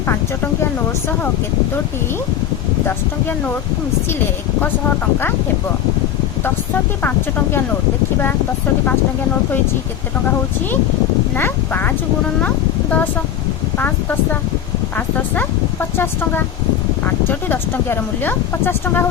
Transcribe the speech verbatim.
ପାଞ୍ଚ ଟଙ୍କିଆ ନୋଟ୍ ସହ କେତୋଟି ଦଶ ଟଙ୍କିଆ ନୋଟ୍ ମିଶିଲେ ଏକଶହ ଟଙ୍କା ହେବ? ଦଶଟି ପାଞ୍ଚ ଟଙ୍କିଆ ନୋଟ୍ ଦେଖିବା। ଦଶଟି ପାଞ୍ଚ ଟଙ୍କିଆ ନୋଟ୍ ହୋଇଛି, କେତେ ଟଙ୍କା ହେଉଛି ନା ପାଞ୍ଚ ଗୁଣନ ଦଶ, ପାଞ୍ଚ ଦଶା ପାଞ୍ଚ ଦଶା ପଚାଶ ଟଙ୍କା। ପାଞ୍ଚଟି ଦଶ ଟଙ୍କିଆର ମୂଲ୍ୟ ପଚାଶ ଟଙ୍କା।